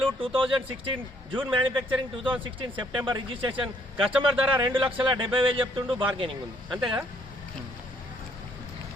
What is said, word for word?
Two thousand sixteen June manufacturing, two thousand sixteen September registration. Customer ధర రెండు లక్షల డెబ్బై వేలు చెప్తుండు, బార్గెనింగ్ ఉంది, అంతే కదా.